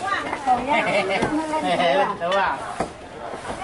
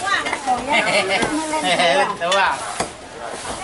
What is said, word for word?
Hehehe, tahu